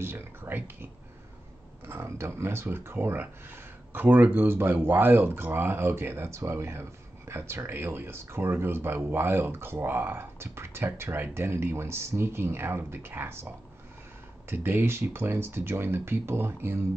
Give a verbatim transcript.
Crikey. Um, don't mess with Cora. Cora goes by Wild Claw. Okay, that's why we have, that's her alias. Cora goes by Wild Claw to protect her identity when sneaking out of the castle. Today she plans to join the people in